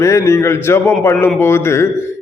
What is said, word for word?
நீங்கள் ஜெபம் பண்ணும்போது